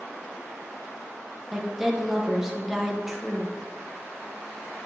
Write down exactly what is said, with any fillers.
Like dead lovers who died true.